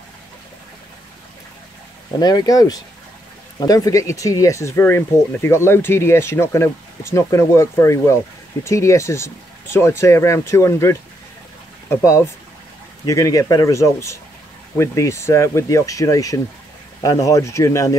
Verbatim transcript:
And there it goes. And don't forget your T D S is very important. If you've got low T D S, you're not going to, it's not going to work very well. Your T D S is sort of, I'd say, around two hundred above, you're going to get better results with these, uh, with the oxygenation and the hydrogen and the